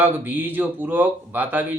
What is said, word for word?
बीज ও পূরক বাতাবি